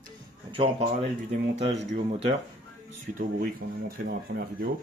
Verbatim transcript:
Donc là, en parallèle du démontage du haut moteur, suite au bruit qu'on a montré dans la première vidéo,